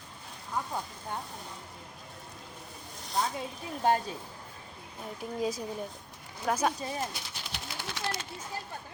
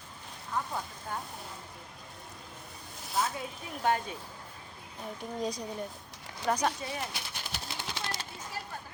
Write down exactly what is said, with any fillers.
బాగా ఎడిటింగ్ బాగా చేయి. ఎడిటింగ్ చేసేది లేదు ప్రసాద్ చేయాలి.